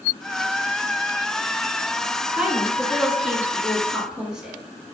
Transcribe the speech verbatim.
Finally, the girls came to the old top homestead.